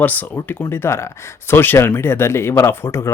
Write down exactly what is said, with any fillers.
Lovers ಹುಟ್ಟಿಕೊಂಡಿದ್ದಾರೆ. Social ಮೀಡಿಯಾದಲ್ಲಿ ಇವರ ಫೋಟೋಗಳ